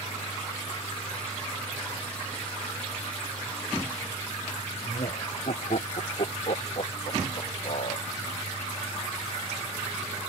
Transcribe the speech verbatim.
(no speech)